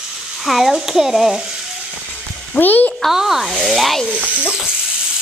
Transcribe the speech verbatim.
Hello Kitty. We are live. Look.